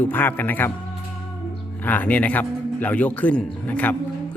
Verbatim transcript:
ดูภาพกันนะครับอ่าเนี่ยนะครับเรายกขึ้นนะครับ